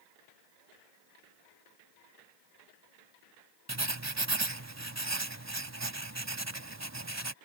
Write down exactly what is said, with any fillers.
(no speech)